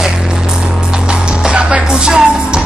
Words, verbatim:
La percusión